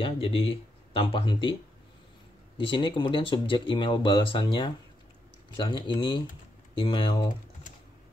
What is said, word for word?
ya, jadi tanpa henti. Di sini kemudian subjek email balasannya, misalnya ini email